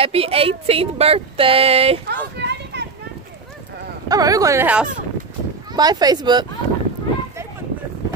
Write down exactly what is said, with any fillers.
Happy eighteenth birthday. Alright, we're going to the house. Bye, Facebook.